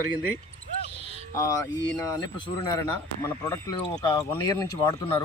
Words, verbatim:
జరిగింది. ఈయన అనిపు సూర్యనారాయణ మన ప్రొడక్ట్లు ఒక వన్ ఇయర్ నుంచి వాడుతున్నారు.